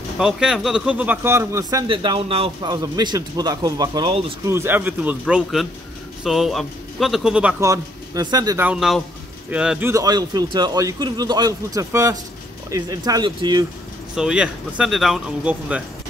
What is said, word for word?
Okay, I've got the cover back on. I'm going to send it down now. That was a mission to put that cover back on. All the screws, everything was broken. So I've got the cover back on. I'm going to send it down now. Uh, do the oil filter, or you could have done the oil filter first. It's entirely up to you. So yeah, let's send it down and we'll go from there.